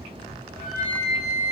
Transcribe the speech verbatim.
(no speech)